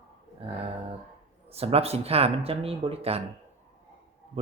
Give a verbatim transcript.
สำหรับสินค้ามันจะมีบริการ